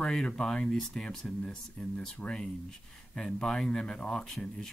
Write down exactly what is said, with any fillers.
afraid of buying these stamps in this in this range, and buying them at auction is